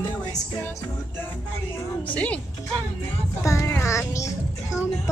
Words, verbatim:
Sí. Para mí.